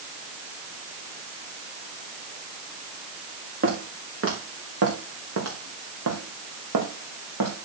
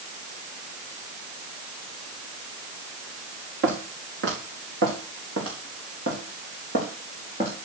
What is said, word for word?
(no speech)